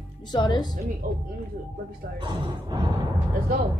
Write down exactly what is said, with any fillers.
You saw this? Let me, oh, let me do it. Let me start. Let's go.